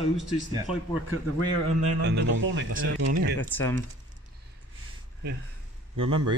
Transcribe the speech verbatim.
closed is the yeah. pipework at the rear and then and under the, the bonnet. That's uh, it. On here. Yeah. It's um. Yeah. You remember.